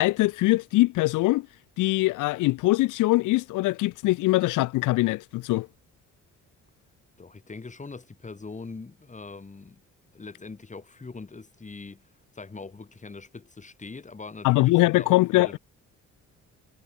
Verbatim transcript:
Seite führt die Person, die äh, in Position ist, oder gibt es nicht immer das Schattenkabinett dazu? Doch, ich denke schon, dass die Person ähm, letztendlich auch führend ist, die, sag ich mal, auch wirklich an der Spitze steht. Aber, Aber woher bekommt der...